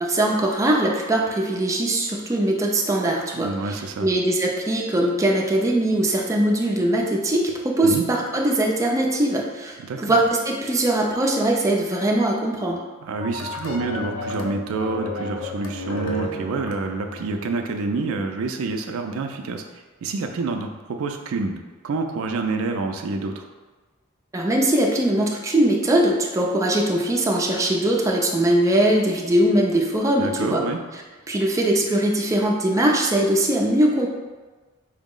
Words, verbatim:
C'est encore rare, la plupart privilégient surtout une méthode standard, tu vois. Ouais, c'est ça. Mais des applis comme Khan Academy ou certains modules de mathétiques proposent Mmh. parfois des alternatives. D'accord. Pouvoir tester plusieurs approches, c'est vrai que ça aide vraiment à comprendre. Ah oui, c'est toujours mieux d'avoir plusieurs méthodes, plusieurs solutions. Et puis ouais, le- l'appli Khan Academy, euh, je vais essayer, ça a l'air bien efficace. Et si l'appli n'en n'en propose qu'une, comment encourager un élève à en essayer d'autres? Alors même si l'appli ne montre qu'une méthode, tu peux encourager ton fils à en chercher d'autres avec son manuel, des vidéos, même des forums, tu D'accord, vois. ouais. Puis le fait d'explorer différentes démarches, ça aide aussi à mieux comprendre